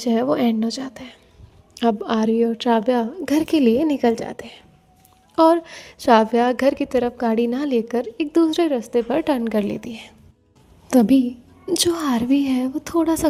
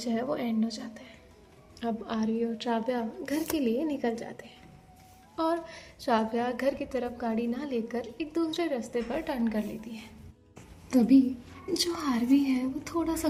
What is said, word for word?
जो है वो एंड हो जाता है। अब आर्य और श्राव्या घर के लिए निकल जाते हैं और श्राव्या घर की तरफ गाड़ी ना लेकर एक दूसरे रास्ते पर टर्न कर लेती है। तभी जो आरवी है वो थोड़ा सा